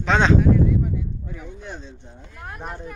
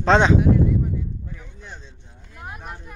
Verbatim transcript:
పద